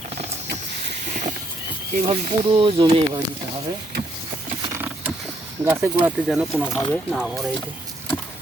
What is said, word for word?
এইভাবে পুরো জমি এইভাবে দিতে হবে, গাছের গোড়াতে যেন কোনোভাবে না ভরে।